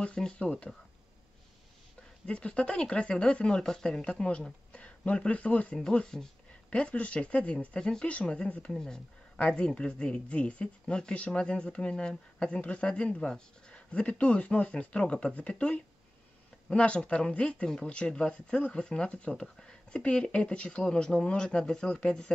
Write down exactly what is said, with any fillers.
восемь сотых. Здесь пустота некрасивая. Давайте ноль поставим. Так можно. ноль плюс восемь, восемь. пять плюс шесть, одиннадцать. один пишем, один запоминаем. один плюс девять, десять. ноль пишем, один запоминаем. один плюс один, два. Запятую сносим строго под запятой. В нашем втором действии мы получили двадцать целых восемнадцать сотых. Теперь это число нужно умножить на две целых пять десятых.